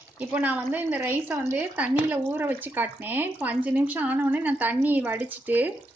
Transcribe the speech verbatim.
இப்போ நான் வந்து இந்த ரைஸை வந்து தண்ணியில் ஊற வச்சு காட்டினேன். இப்போ அஞ்சு நிமிஷம் ஆனவுடனே நான் தண்ணி வடிச்சிட்டு